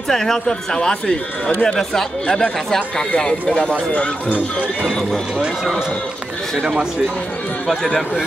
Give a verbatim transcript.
真係香港實話事，我呢邊殺，呢邊卡殺，卡掉，沒得嘛事。嗯，沒得嘛事，沒得嘛事。